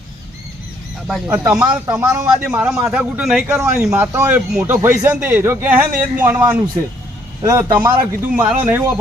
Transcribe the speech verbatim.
તમારે તમારો આજે મારા માથા કૂટો નહીં કરવાની. માતો મોટો ભાઈ છે ને તે કે હે ને એ જ માનવાનું છે. તમારા કીધું મારો નહીં